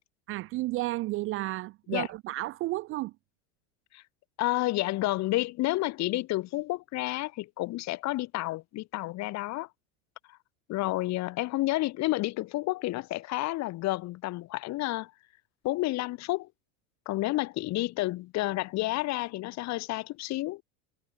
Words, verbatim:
À, Kiên Giang vậy là gần Dạ. đảo Phú Quốc không? Ờ, dạ gần đi, nếu mà chị đi từ Phú Quốc ra thì cũng sẽ có đi tàu, đi tàu ra đó. Rồi ờ, em không nhớ đi, nếu mà đi từ Phú Quốc thì nó sẽ khá là gần, tầm khoảng uh, bốn mươi lăm phút. Còn nếu mà chị đi từ ờ, Rạch Giá ra thì nó sẽ hơi xa chút xíu.